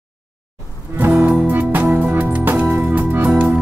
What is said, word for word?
(no speech)